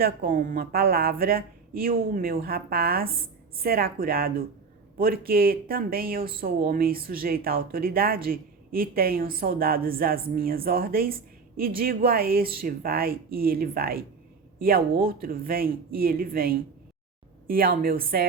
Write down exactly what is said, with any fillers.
com uma palavra e o meu rapaz será curado, porque também eu sou homem sujeito à autoridade e tenho soldados às minhas ordens, e digo a este vai e ele vai, e ao outro vem e ele vem, e ao meu servo